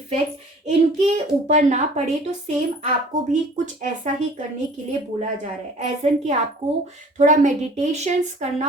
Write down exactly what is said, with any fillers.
Effects इनके ऊपर ना पड़े, तो सेम आपको भी कुछ ऐसा ही करने के लिए बोला जा रहा है। एज एन कि आपको थोड़ा मेडिटेशंस करना